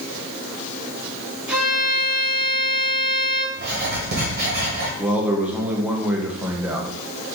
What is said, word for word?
Well, there was only one way to find out.